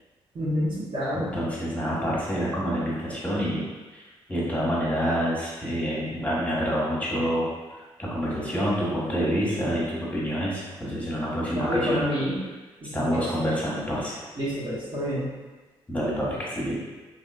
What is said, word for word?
Claro. Entonces, nada, parce, era como la invitación y, y de todas maneras eh, a mí me agradó mucho la conversación, tu punto de vista y tus opiniones. Entonces, en una próxima No, igual a ocasión mí. estamos Listo. conversando, parce. Listo, pues, todo bien. Dale, papi, que estés bien.